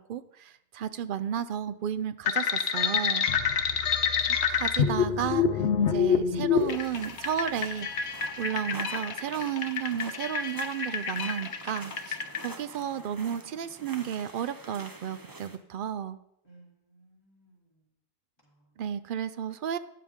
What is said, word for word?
고 자주 만나서 모임을 가졌었어요. 가 가지다가 이제 새로운 서울에 올라오면서 새로운 환경과 새로운 사람들을 만나니까 거기서 너무 친해지는 게 어렵더라고요 그때부터. 음. 네 그래서 소외